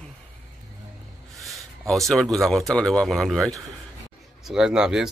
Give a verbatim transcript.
Our seven goes, I'm going to tell you what I'm going to do, right? So guys, now here's